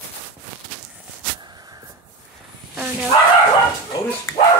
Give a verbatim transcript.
Oh no. Otis?